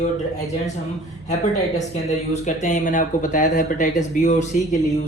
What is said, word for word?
जो एजेंट्स हम हेपेटाइटिस के अंदर यूज़ करते हैं, मैंने आपको बताया था हेपेटाइटिस बी और सी के लिए यूज़